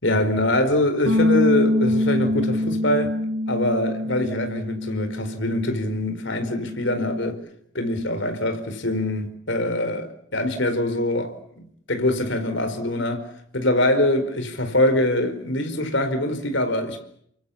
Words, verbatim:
Ja, genau. Also ich finde, das ist vielleicht noch guter Fußball, aber weil ich halt einfach nicht mit so eine krasse Bindung zu diesen vereinzelten Spielern habe, bin ich auch einfach ein bisschen, äh, ja, nicht mehr so, so der größte Fan von Barcelona. Mittlerweile, ich verfolge nicht so stark die Bundesliga, aber ich